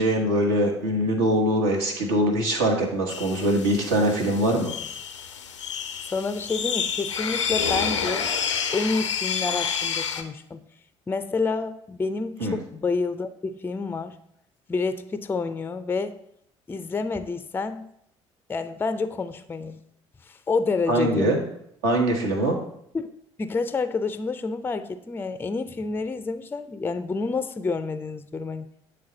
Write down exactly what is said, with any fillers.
Böyle ünlü de olur, eski de olur, hiç fark etmez konusu. Böyle bir iki tane film var mı? Sana bir şey diyeyim mi? Kesinlikle bence en iyi filmler hakkında konuştum. Mesela benim Hı. çok bayıldığım bir film var. Brad Pitt oynuyor ve izlemediysen yani bence konuşmayın. O derece Hangi? güzel. Hangi film o? Birkaç arkadaşımda şunu fark ettim, yani en iyi filmleri izlemişler. Yani bunu nasıl görmediniz diyorum hani.